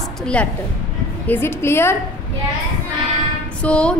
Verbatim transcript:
letter. Is it clear? Yes, ma'am. So